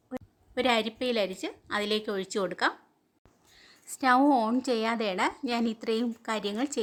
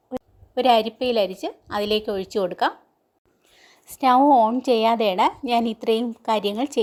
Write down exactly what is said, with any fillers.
ഒരു അരിപ്പയിൽ അരിച്ച് അതിലേക്ക് ഒഴിച്ചു കൊടുക്കാം. സ്റ്റൗ ഓൺ ചെയ്യാതെയാണ് ഞാൻ ഇത്രയും കാര്യങ്ങൾ